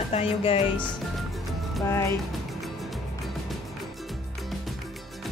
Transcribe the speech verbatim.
Tayo guys. Bye.